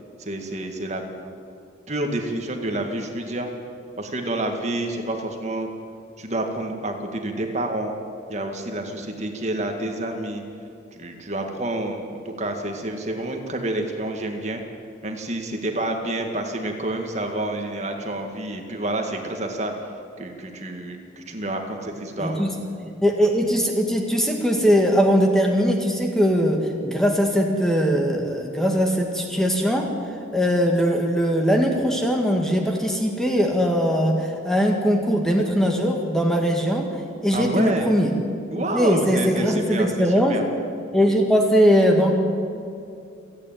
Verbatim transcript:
C'est la pure définition de la vie, je veux dire. Parce que dans la vie, c'est pas forcément, tu dois apprendre à côté de tes parents. Il y a aussi la société qui est là, des amis. Tu, tu apprends, en tout cas, c'est vraiment une très belle expérience, j'aime bien. Même si c'était pas bien passé, mais quand même, ça va, en général, tu as envie. Et puis voilà, c'est grâce à ça que, que, tu, que tu me racontes cette histoire. Et, et, et, tu, et tu, tu sais que c'est, avant de terminer, tu sais que grâce à cette, euh, grâce à cette situation, euh, l'année prochaine, j'ai participé à, à un concours des maîtres nageurs dans ma région et j'ai ah été ouais. le premier. Wow, et c'est grâce à cette expérience. Et j'ai passé donc